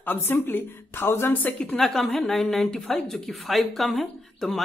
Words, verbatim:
अब simply thousand से कितना कम है, नाइन नाइन्टी फाइव, जो कि फाइव कम है, तो